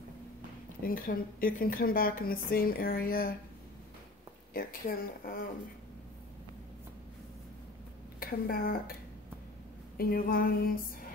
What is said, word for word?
and come, it can come back in the same area. It can um, come back in your lungs.